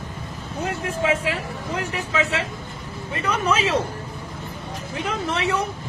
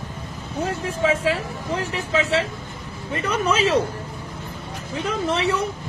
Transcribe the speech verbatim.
Who is this person? Who is this person? We don't know you. We don't know you.